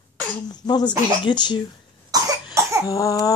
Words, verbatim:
Mama's gonna get you. Uh,